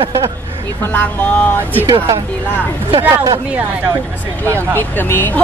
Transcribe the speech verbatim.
จีฝรั่งบ่จีลาวจีลาวจีลาวมีอะไรเจ้าจะมาซื้อเกี่ยวกิดก็มี